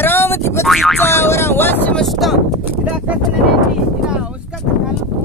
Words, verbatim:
Ramati Patita orang wasi mustang. Ila kata nanti, ila uskat kalau